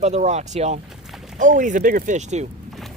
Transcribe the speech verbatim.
by the rocks, y'all. Oh, and he's a bigger fish too.